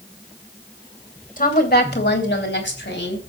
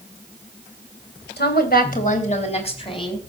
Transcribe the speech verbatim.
Tom went back to London on the next train.